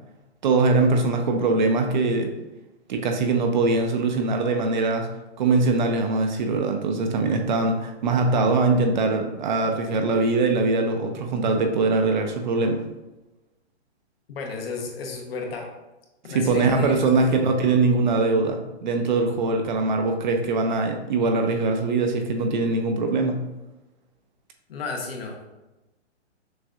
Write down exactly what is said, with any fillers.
Todos eran personas con problemas que, que casi que no podían solucionar de maneras convencionales, vamos a decir, ¿verdad? Entonces también estaban más atados a intentar arriesgar la vida y la vida de los otros con tal de poder arreglar sus problemas. Bueno, eso es, eso es verdad. Una Si pones a serie personas que no tienen ninguna deuda dentro del juego del calamar, ¿vos crees que van a igual arriesgar su vida si es que no tienen ningún problema? No, así no.